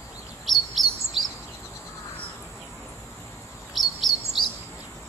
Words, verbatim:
(no speech)